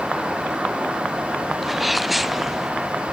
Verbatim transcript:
(no speech)